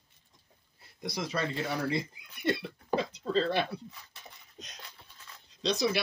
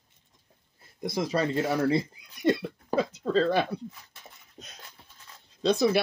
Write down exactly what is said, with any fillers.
This one's trying to get underneath the rear end. This one got